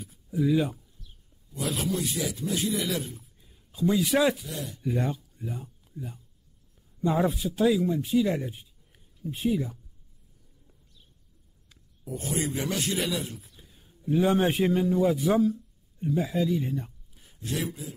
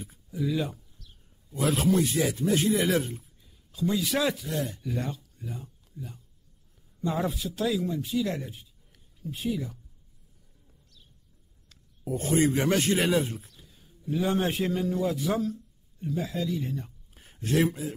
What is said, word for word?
لا. وهاد الخميسات ماشي على رجلك؟ خميسات؟ اه. لا لا لا ما عرفتش الطريق وما نمشي على رجلي نمشي لا. وخريبكا ماشي على رجلك؟ لا ماشي من واد زم المحاليل هنا. جاي